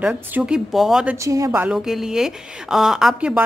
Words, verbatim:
Products जो कि बहुत अच्छे हैं बालों के लिए। आ, आपके